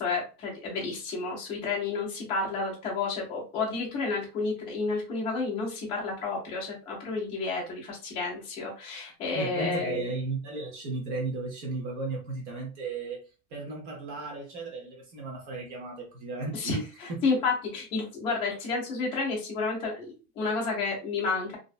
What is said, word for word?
è, è verissimo, sui treni non si parla ad alta voce o, o addirittura in alcuni, in alcuni vagoni non si parla proprio, c'è proprio il divieto di far silenzio. Eh, penso che in Italia ci sono i treni dove ci sono i vagoni appositamente per non parlare, eccetera, e le persone vanno a fare le chiamate appositamente. Sì, sì, infatti, il, guarda, il silenzio sui treni è sicuramente una cosa che mi manca.